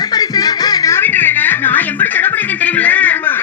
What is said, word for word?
நான் எப்படி செலவு பண்ணிக்க தெரியல.